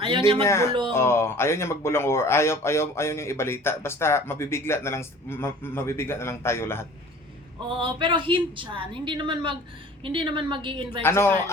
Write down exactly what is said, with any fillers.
Ayaw hindi niya magbulong. Oh, ayaw niya magbulong or ayaw ayaw ayaw niyang ibalita. Basta mabibigla na lang mabibigla na lang tayo lahat. Oo, pero hint siya. Hindi naman mag hindi naman magi-invite ano,